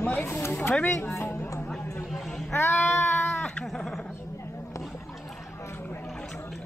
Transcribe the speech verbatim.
Maybe. Ah!